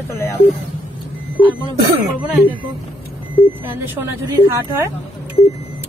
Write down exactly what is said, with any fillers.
চলে যাবো, আর কোনো ভিডিও করবো না। দেখো সোনাঝুরির হাট হয়,